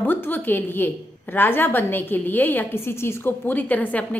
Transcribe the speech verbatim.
प्रभुत्व के लिए, राजा बनने के लिए या किसी चीज को पूरी तरह से अपने